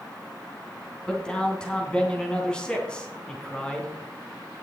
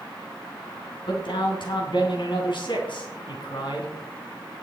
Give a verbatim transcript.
"Put down Tom Benyon another six," he cried.